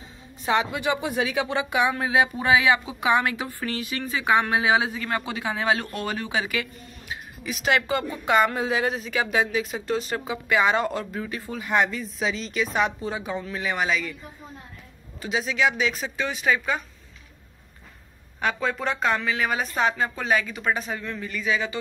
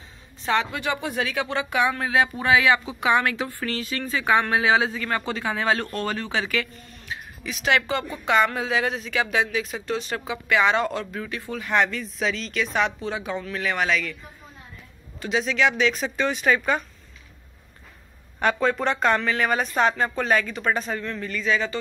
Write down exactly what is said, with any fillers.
साथ में जो आपको जरी का पूरा काम मिल रहा है, पूरा ये आपको काम एकदम फिनिशिंग से काम मिलने वाला है। जैसे कि मैं आपको दिखाने वाली हूँ ओवरव्यू करके, इस टाइप का आपको काम मिल जाएगा। जैसे कि आप देन देख सकते हो इस टाइप का प्यारा और ब्यूटीफुल हैवी जरी के साथ पूरा गाउन मिलने वाला है ये। तो जैसे कि आप देख सकते हो इस टाइप का आपको ये पूरा काम मिलने वाला है। साथ में आपको लैगी दुपट्टा सभी में मिल ही जाएगा। तो